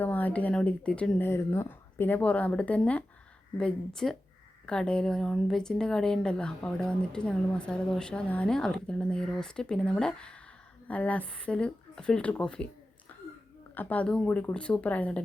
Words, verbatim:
മാറ്റി ഞാൻ അവിടെ ഇരുത്തിയിട്ടുണ്ടായിരുന്നു. പിന്നെ പുറ അവിടെ തന്നെ വെജ് കടയിൽ നോൺ വെജിൻ്റെ കടയുണ്ടല്ലോ, അപ്പോൾ അവിടെ വന്നിട്ട് ഞങ്ങൾ മസാല ദോശ, ഞാൻ അവർക്ക് തന്നെ നെയ് റോസ്റ്റ്, പിന്നെ നമ്മുടെ ലസ്സൽ ഫിൽറ്റർ കോഫി, അപ്പോൾ അതും കൂടി കുടിച്ച് സൂപ്പറായിരുന്നു കേട്ടോ.